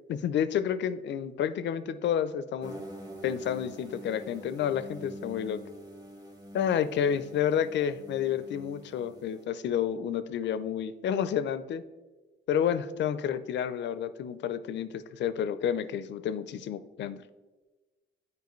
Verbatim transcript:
De hecho, creo que en, en prácticamente todas estamos pensando distinto que la gente. No, la gente está muy loca. Ay, Kevin, de verdad que me divertí mucho. Eh, ha sido una trivia muy emocionante. Pero bueno, tengo que retirarme, la verdad. Tengo un par de pendientes que hacer, pero créeme que disfruté muchísimo jugándolo.